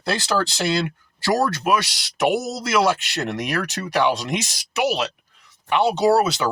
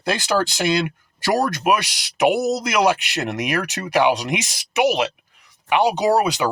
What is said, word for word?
they start saying George Bush stole the election in the year two thousand. He stole it. Al Gore was the